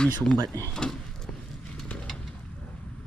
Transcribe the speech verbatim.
Ini sumbat ni.